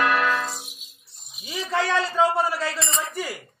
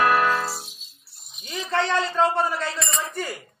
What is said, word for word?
ఈ కయ్యాలి ద్రౌపదుల కైకొని వచ్చి